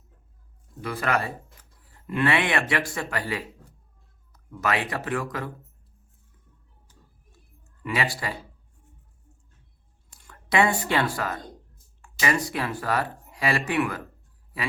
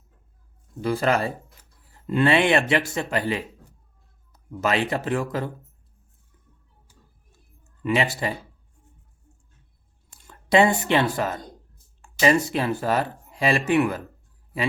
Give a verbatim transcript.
दूसरा है नए ऑब्जेक्ट से पहले बाई का प्रयोग करो। नेक्स्ट है टेंस के अनुसार टेंस के अनुसार हेल्पिंग वर्ब